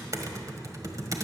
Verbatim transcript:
(no speech)